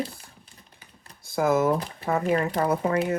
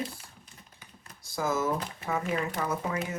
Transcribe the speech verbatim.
So out here in California,